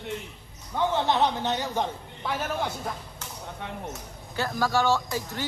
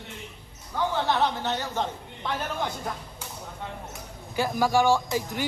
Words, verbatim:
နောက်လာလာမနိုင်ရောက်စားတယ်ပိုင်တယ်တော့ကရှစ်ချကဲမကတော့eight three